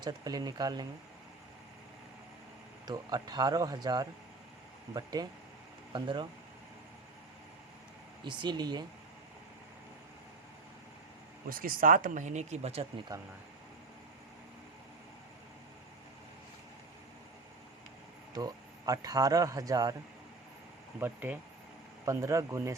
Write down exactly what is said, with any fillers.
बचत पहले निकाल लेंगे। तो अठारह हज़ार बटे पंद्रह, इसीलिए उसकी सात महीने की बचत निकालना है। तो अठारह हज़ार बटे पंद्रह गुने